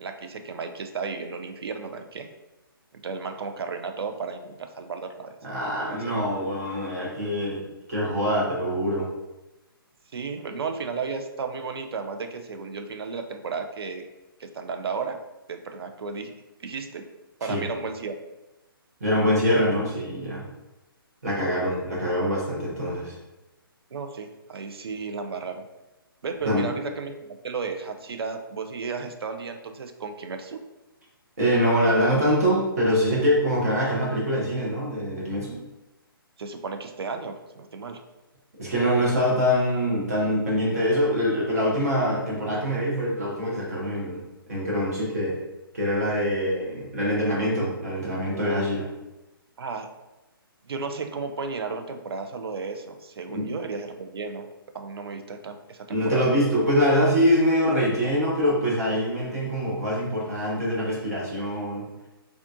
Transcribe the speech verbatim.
la que dice que Mikey está viviendo un infierno, ¿verdad? ¿Qué? Entonces el man como que arruina todo para intentar salvarlo otra vez. Ah, no, weón, mira que, que joda, te lo juro. Sí, pues no, al final había estado muy bonito, además de que según yo el final de la temporada que, que están dando ahora, del personaje que tú dijiste, para sí. mí era un buen cierre. Era un buen cierre, ¿no? Sí, ya. La cagaron, la cagaron bastante entonces. No, sí, ahí sí la embarraron. ¿Ves? Pero mira, ahorita que me dijiste lo de Hachira, ¿vos sí has estado un día entonces con Kimetsu? Eh, no, la verdad no tanto, pero sí sé que como que van a sacar una película de cine, ¿no? De, de Kimetsu. Se supone que este año, si no estoy mal. Es que no, no he estado tan, tan pendiente de eso. La última temporada que me vi fue la última que sacaron en, en Crunchy, que, que era la de la del entrenamiento, la del entrenamiento de Hachira. Ah, yo no sé cómo pueden llenar una temporada solo de eso. Según yo debería ser relleno. Aún no me he visto esa temporada. ¿No te lo has visto? Pues la verdad sí es medio relleno, pero pues ahí meten como cosas importantes de la respiración,